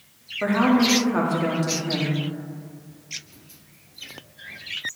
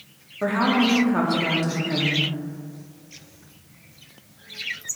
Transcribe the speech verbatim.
For how much confident in him?